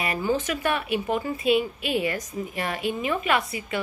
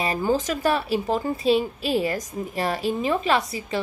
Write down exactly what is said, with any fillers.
And most of the important thing is uh, in neoclassical